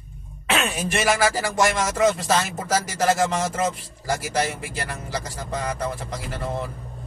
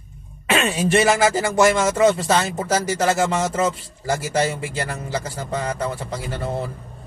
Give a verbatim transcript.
enjoy lang natin ang buhay mga trops. Basta ang importante talaga mga trops, lagi tayong bigyan ng lakas ng pangatawan sa Panginoon.